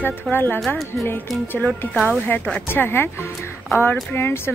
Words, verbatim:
थोड़ा लगा लेकिन चलो टिकाऊ है तो अच्छा है। और फ्रेंड्स